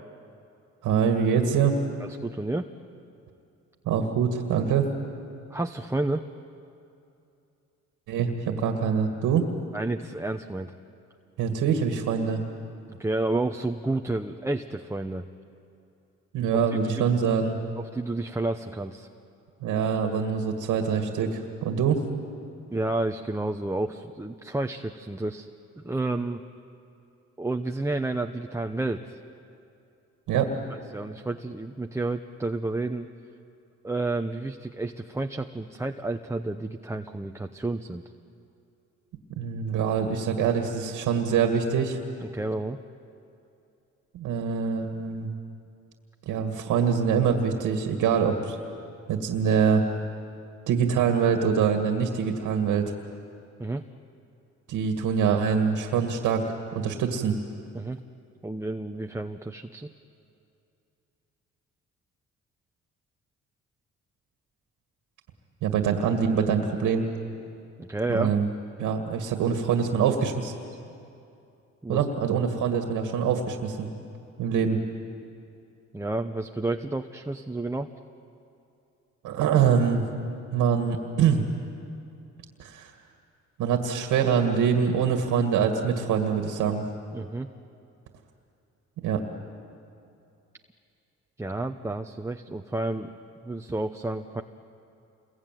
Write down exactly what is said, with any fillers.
Hi, wie geht's dir? Alles gut und dir? Auch gut, danke. Hast du Freunde? Nee, ich habe gar keine. Du? Nein, jetzt ernst gemeint. Ja, natürlich habe ich Freunde. Okay, aber auch so gute, echte Freunde, auf Ja, die würde ich du schon dich, sagen. auf die du dich verlassen kannst. Ja, aber nur so zwei, drei Stück. Und du? Ja, ich genauso. Auch zwei Stück sind es. Ähm, und wir sind ja in einer digitalen Welt. Ja. Weißt ja, und ich wollte mit dir heute darüber reden, ähm, wie wichtig echte Freundschaften im Zeitalter der digitalen Kommunikation sind. Ja, ich sag ehrlich, es ist schon sehr wichtig. Okay, warum? Ähm, ja, Freunde sind ja immer wichtig, egal ob jetzt in der digitalen Welt oder in der nicht digitalen Welt. Mhm. Die tun ja einen schon stark unterstützen. Mhm. Und inwiefern unterstützen? Ja, bei deinen Anliegen, bei deinen Problemen. Okay, ja. Ähm, ja, ich sag, ohne Freunde ist man aufgeschmissen, Was, oder? Also ohne Freunde ist man ja schon aufgeschmissen im Leben. ja, was bedeutet aufgeschmissen so genau? Man, man hat es schwerer im Leben ohne Freunde als mit Freunden, würde ich sagen. Mhm. Ja, Ja, da hast du recht. Und vor allem würdest du auch sagen,